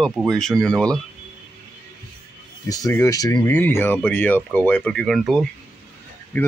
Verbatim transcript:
आपको कोई इशू नहीं होने वाला। इस तरीके का स्टीयरिंग व्हील, यहाँ पर ये यह आपका वाइपर के कंट्रोल,